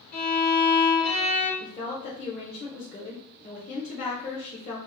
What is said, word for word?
He felt that the arrangement was good, and with him to back her, she felt